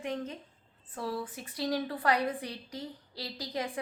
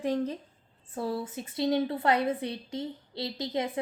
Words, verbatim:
देंगे। So sixteen into five is eighty, eighty कैसे